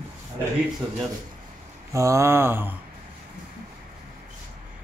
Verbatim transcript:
Heat sir ज़्यादा। हाँ